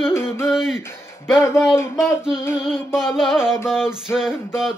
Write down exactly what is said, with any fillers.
Ben almadım alamaz senden.